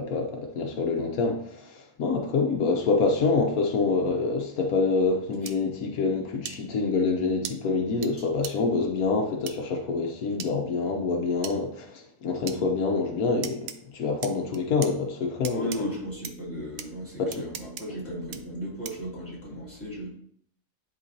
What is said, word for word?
pas tenir sur le long terme. Non, après, oui, bah, sois patient. De toute façon, euh, si t'as pas une génétique euh, non plus cheatée, une golden génétique, comme ils disent, sois patient, bosse bien, fais ta surcharge progressive, dors bien, bois bien, entraîne-toi bien, mange bien, et tu vas apprendre dans tous les cas, hein, pas de secret. Hein. Ouais, non, je m'en suis pas de. Non, c'est clair. Après, j'ai quand même pris pas mal de poids, tu vois, quand j'ai commencé, je.